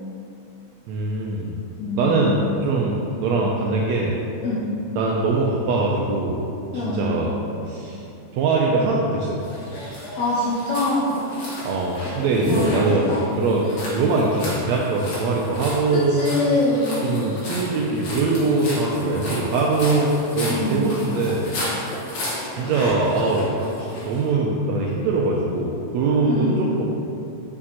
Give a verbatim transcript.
음, 나는 좀 너랑 다른 게 나는 너무 바빠가지고 진짜 응. 동아리를 하나도 못했어요. 아, 진짜? 어, 근데 이제 나는 그런 로망이 있잖아. 대학교 가서 동아리도 하고 그치. 좀 친구들끼리 놀고 사람들도 가고 그런 게 있는데 진짜 아, 너무 나 힘들어가지고 그리고 응. 좀